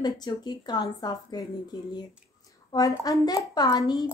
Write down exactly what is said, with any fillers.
बच्चों के कान साफ करने के लिए। और अंदर पानी